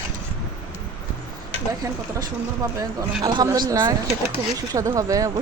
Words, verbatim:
দেখেন কতটা সুন্দরভাবে আলহামদুলিল্লাহ খেতে খুবই সুস্বাদু হবে।